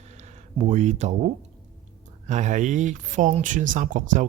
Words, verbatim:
梅島係喺芳村三角洲